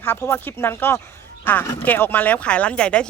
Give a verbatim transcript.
ค่ะเพราะว่าคลิปนั้นก็อ่ะแกะออกมาแล้วขายร้านใหญ่ได้